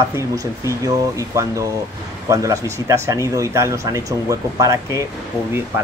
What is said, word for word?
fácil, muy sencillo, y cuando, cuando las visitas se han ido y tal, nos han hecho un hueco para que para